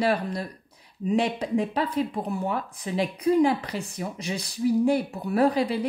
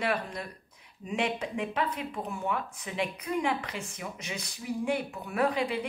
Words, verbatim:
n'est pas fait pour moi, ce n'est qu'une impression. Je suis née pour me révéler